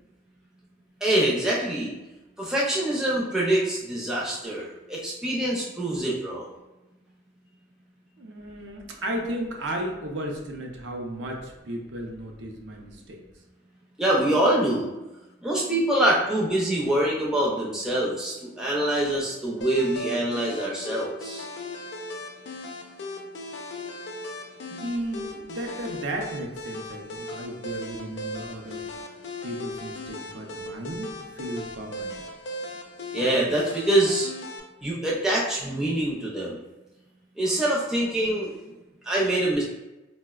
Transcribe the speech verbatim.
Exactly. Perfectionism predicts disaster. Experience proves it wrong. Mm, I think I overestimate how much people notice my mistakes. Yeah, we all do. Most people are too busy worrying about themselves to analyze us the way we analyze ourselves. The, that, that, that makes sense, I think. I barely remember other people's mistakes, but mine feel permanent. Yeah, that's because you attach meaning to them. Instead of thinking, I made a mistake.